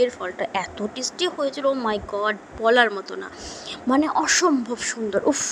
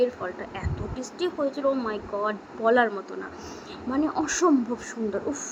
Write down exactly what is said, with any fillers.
এর ফলটা এত টেস্টি হয়েছিল, ও মাই গড, বলার মতো না, মানে অসম্ভব সুন্দর। উফ,